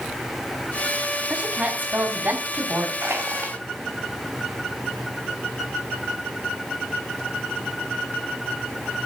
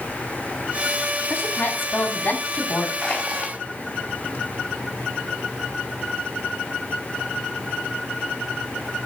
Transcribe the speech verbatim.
Pussycat spells death to Bork.